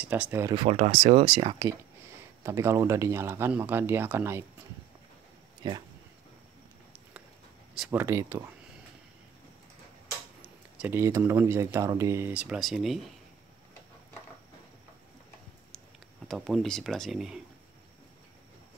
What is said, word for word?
kapasitas dari voltase si aki. Tapi kalau udah dinyalakan maka dia akan naik. Ya. Seperti itu. Jadi teman-teman bisa ditaruh di sebelah sini ataupun di sebelah sini.